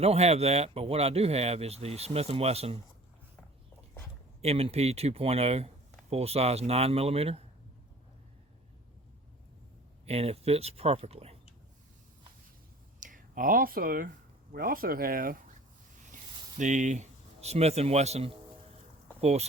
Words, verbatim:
I don't have that, but what I do have is the Smith and Wesson M and P two point oh full-size nine millimeter, and it fits perfectly. I also, we also have the Smith and Wesson full-size